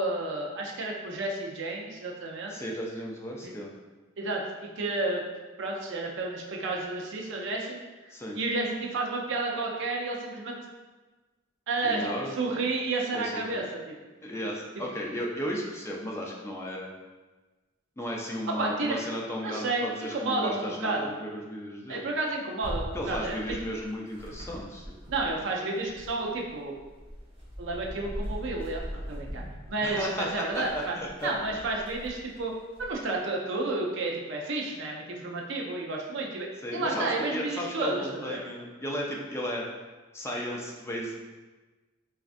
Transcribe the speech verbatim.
ah, acho que era com o Jesse James, exatamente. Sim, já sabemos o lance. Exato, e que, pronto, era para explicar os exercícios ao Jesse. Sim. E o Jesse faz uma piada qualquer e ele simplesmente uh, sorri e acena a cabeça. Tipo. Yes. Tipo, ok, eu, eu isso percebo, mas acho que não é. Não é assim uma, ah, pá, uma cena tão grande para dizer que não gostas nada de ver os vídeos dele. É, por acaso incomoda. Ele faz vídeos é, mesmo muito interessantes. Não, ele faz vídeos que são tipo. Leva aquilo como o Bill, ele não brincar. Mas, mas é verdade, faz, não, mas faz vídeos tipo. a mostrar tudo, o que é tipo. é fixe, né? Muito informativo e gosto muito. E, sim, e lá está, eu vejo vídeos todos. Ele é tipo. ele é science-based